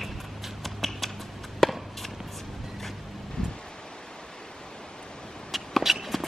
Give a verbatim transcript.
(no speech)